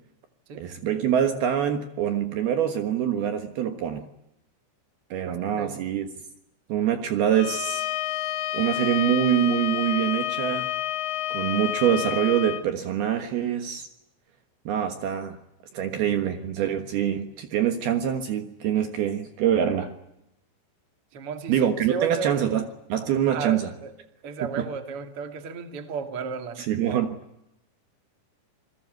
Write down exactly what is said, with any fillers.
Sí, Es, Breaking Bad estaba en, o en el primero o segundo lugar, así te lo ponen. Pero no, bastante. sí, es una chulada, es una serie muy, muy, muy bien hecha, con mucho desarrollo de personajes. No, está, está increíble, en serio, sí, si tienes chance, sí tienes que, que verla. Simón, sí, Digo, sí, aunque sí, no voy a tengas tener chance, que... da- hazte una chance. Ah, es de huevo, tengo, tengo que hacerme un tiempo para poder verla. Simón.